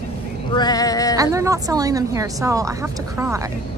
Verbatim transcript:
Red. And they're not selling them here, so I have to cry.